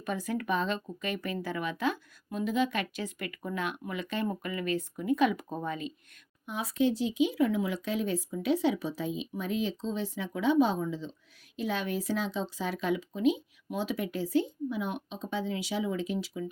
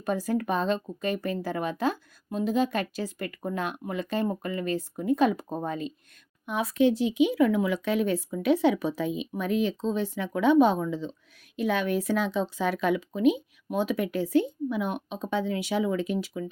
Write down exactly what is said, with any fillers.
Percent బాగా cook అయిపోయిన తర్వాత ముందుగా కట్ చేసి పెట్టుకున్న ములక్కాయ ముక్కలను వేసుకుని కలుపుకోవాలి. హాఫ్ కేజీకి రెండు ములక్కాయలు వేసుకుంటే సరిపోతాయి. మరీ ఎక్కువ వేసినా కూడా బాగుండదు. ఇలా వేసినాక ఒకసారి కలుపుకొని మూత పెట్టేసి మనం ఒక పది నిమిషాలు ఉడికించుకుంటే